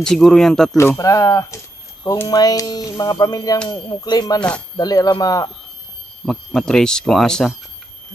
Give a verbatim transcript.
Siguro yan tatlo. Para kung may mga pamilyang mo claim man na, dali ala ma mag matrace kung asa.